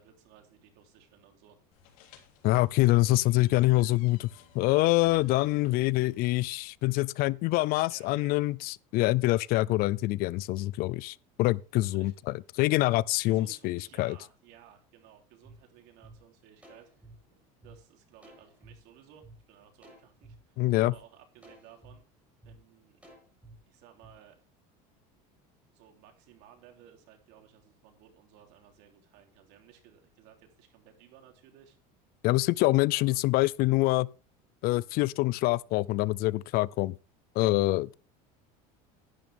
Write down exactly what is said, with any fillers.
Witze reißen, die die lustig finden und so. Ja, okay, dann ist das tatsächlich gar nicht mal so gut. Äh, dann wähle ich, wenn es jetzt kein Übermaß annimmt, ja, entweder Stärke oder Intelligenz, das ist, glaube ich. Oder Gesundheit. Regenerationsfähigkeit. Ja, ja, genau. Gesundheit, Regenerationsfähigkeit. Das ist, glaube ich, also für mich sowieso. Ich bin einfach so krank. Ja. Aber auch abgesehen davon, wenn, ich sag mal, so Maximallevel ist halt, glaube ich, also man Wunden und sowas einfach sehr gut heilen kann. Sie haben nicht ge gesagt, jetzt nicht komplett über natürlich. Ja, aber es gibt ja auch Menschen, die zum Beispiel nur äh, vier Stunden Schlaf brauchen und damit sehr gut klarkommen. Äh,